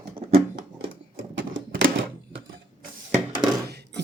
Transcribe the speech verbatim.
(no speech)